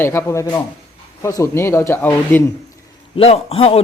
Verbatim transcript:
ครับพ่อแม่พี่น้องเพราะสูตรนี้เราจะเอาดินแล้วถ้าเอา